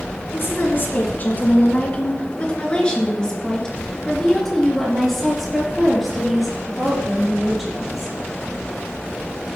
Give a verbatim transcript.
This is a mistake, gentlemen American, with relation to this point, reveal to you what my sex prefers to these vulgar individuals.